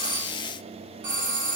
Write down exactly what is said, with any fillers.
(no speech)